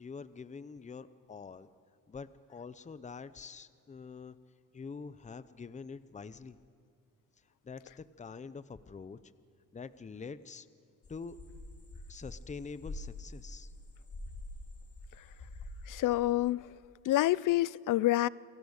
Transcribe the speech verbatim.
you are giving your all, but also that's uh, you have given it wisely. That's the kind of approach that leads to sustainable success. So, life is a rap